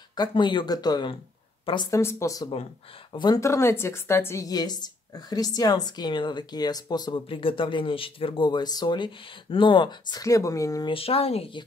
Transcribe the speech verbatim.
Как мы ее готовим? Простым способом. В интернете, кстати, есть христианские именно такие способы приготовления четверговой соли, но с хлебом я не мешаю, никаких